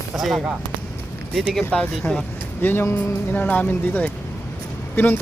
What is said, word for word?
Kasi titikip tayo dito eh. Yun yung ina namin dito eh. Pinunta